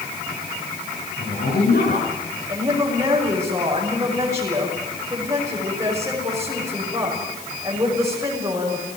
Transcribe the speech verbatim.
And hymn of Mary is all, and hymn of Vecchio, contented with their simple suits and buff, and with the spindle and